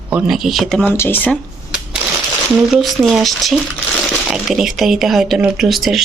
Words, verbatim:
ওর নাকি খেতে মন চাইছে। নুডলস নিয়ে আসছি, একদিন ইফতারিতে হয়তো নুডলসের